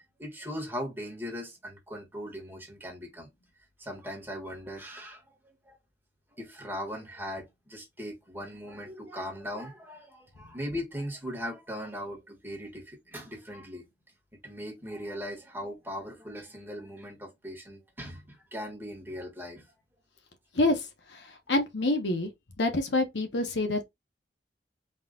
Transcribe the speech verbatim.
It shows how dangerous uncontrolled emotion can become. Sometimes I wonder if Ravan had just take one moment to calm down, maybe things would have turned out very dif- differently. It make me realize how powerful a single moment of patience can be in real life. Yes, and maybe that is why people say that